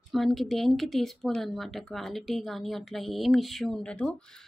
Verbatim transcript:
మనకి దేనికి తీసిపోదనమాట. క్వాలిటీ గానీ అట్లా ఏం ఇష్యూ ఉండదు.